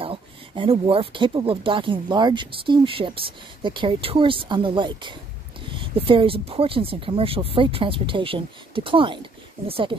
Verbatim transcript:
and a wharf capable of docking large steamships that carry tourists on the lake. The ferry's importance in commercial freight transportation declined in the second